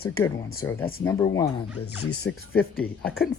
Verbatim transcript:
It's a good one. So that's number one, the Z six fifty. I couldn't